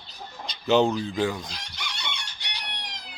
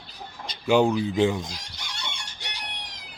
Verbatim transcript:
Yavruyu beyazı.